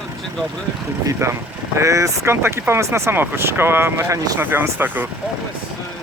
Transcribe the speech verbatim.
Dzień dobry. Witam. Skąd taki pomysł na samochód? Szkoła mechaniczna w Białymstoku. Pomysł